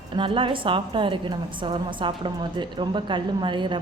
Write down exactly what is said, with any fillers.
நல்லாவே சாஃப்டாக இருக்குது நமக்கு ஷவர்மா சாப்பிடும் போது. ரொம்ப கல் மாதிரி